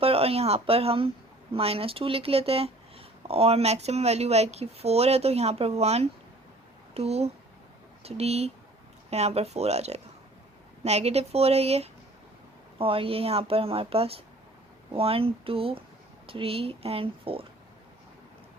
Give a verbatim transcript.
पर, और यहाँ पर हम माइनस टू लिख लेते हैं। और मैक्सिमम वैल्यू वाई की फ़ोर है, तो यहाँ पर वन टू थ्री, यहाँ पर फोर आ जाएगा। नेगेटिव फोर है ये, और ये यहाँ पर हमारे पास one two three and four.